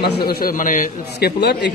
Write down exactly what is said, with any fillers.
মানে স্কেপুলার